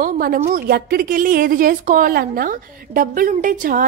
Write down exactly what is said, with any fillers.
మనము ఎక్కడికి వెళ్ళి ఏది చేసుకోవాలన్నా డబ్బులుంటే చాలా